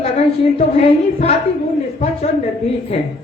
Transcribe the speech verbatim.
लगनशील तो है ही, साथ ही वो निष्पक्ष और निर्भीक है।